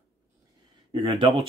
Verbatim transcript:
You're going to double